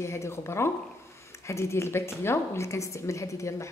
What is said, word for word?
هذه غبره، هذه ديال الباكليه، واللي كنستعمل هذه ديال